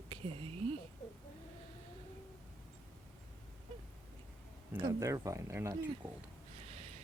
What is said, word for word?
Okay. No, they're fine. They're not too cold.